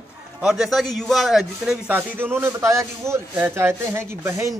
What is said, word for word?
और जैसा कि युवा जितने भी साथी थे उन्होंने बताया कि वो चाहते हैं कि बहन